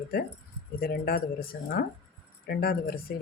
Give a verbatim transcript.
இது ரெண்டாவது வரிசைங்க. ரெண்டாவது வரிசையில்